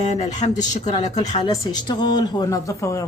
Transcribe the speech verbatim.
الحمد الشكر على كل حال. هسه يشتغل هو نظفه